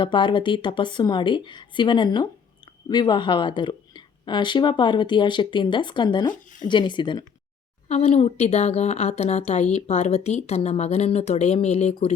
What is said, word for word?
ಪಾರ್ವತಿ ತಪಸ್ಸು ಮಾಡಿ ಶಿವನನ್ನು ವಿವಾಹವಾದರು. ಶಿವ ಪಾರ್ವತಿಯ ಶಕ್ತಿಯಿಂದ ಸ್ಕಂದನು ಜನಿಸಿದನು. ಅವನು ಹುಟ್ಟಿದಾಗ ಆತನ ತಾಯಿ ಪಾರ್ವತಿ ತನ್ನ ಮಗನನ್ನು ತೊಡೆಯ ಮೇಲೆ ಕೂರಿಸಿ